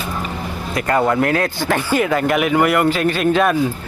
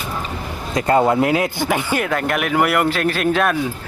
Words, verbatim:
Teka, one minute. Tanggalin mo yung sing-sing dyan.